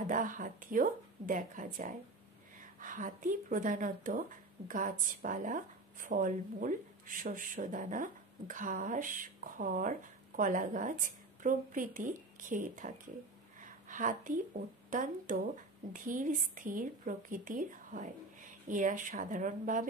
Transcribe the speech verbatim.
সাদা হাতিও দেখা যায়। হাতি প্রধানত গাছপালা, ফলমূল, শস্যদানা, ঘাস, খড়, কলা গাছ প্রভৃতি খেয়ে থাকে। হাতি অত্যন্ত ধীর স্থির প্রকৃতির হয়। এরা সাধারণভাবে